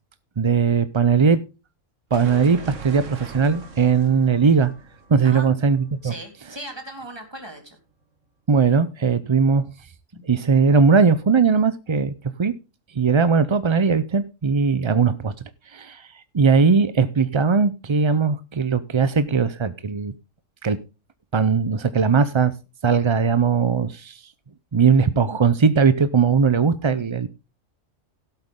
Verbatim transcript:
de panadería y, panadería y pastelería profesional en el I G A. No sé si lo Ajá. conocen. Sí, sí, acá tenemos una escuela, de hecho. Bueno, eh, tuvimos, hice, era un año, fue un año nomás que, que fui, y era, bueno, todo panadería, ¿viste? Y algunos postres. Y ahí explicaban que, digamos, que lo que hace que, o sea, que el, que el pan, o sea, que la masa salga, digamos, bien esponjoncita, ¿viste? Como a uno le gusta, el, el